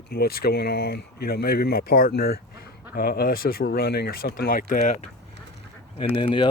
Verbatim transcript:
what's going on. You know, maybe my partner, uh, us as we're running or something like that. And then the other